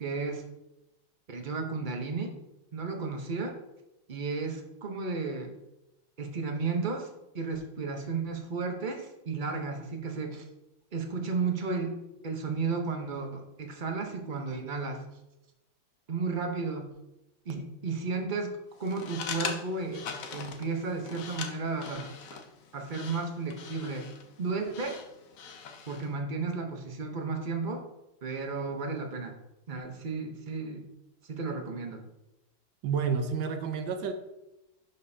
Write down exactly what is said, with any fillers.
que es el yoga Kundalini. No lo conocía y es como de estiramientos y respiraciones fuertes y largas, así que se escucha mucho el, el sonido cuando exhalas y cuando inhalas. Es muy rápido y, y sientes como tu cuerpo eh, empieza de cierta manera a, a ser más flexible. Duele porque mantienes la posición por más tiempo, pero vale la pena. Ah, sí, sí, sí te lo recomiendo. Bueno, si me recomiendas el